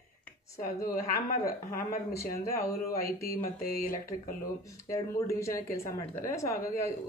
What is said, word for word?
So ಅದು hammer hammer machine ಅಂದರೆ ಅವರು ಐ ಟಿ ಮತ್ತು ಎಲೆಕ್ಟ್ರಿಕಲ್ಲು ಎರಡು ಮೂರು ಡಿವಿಷನಲ್ಲಿ ಕೆಲಸ ಮಾಡ್ತಾರೆ. ಸೊ ಹಾಗಾಗಿ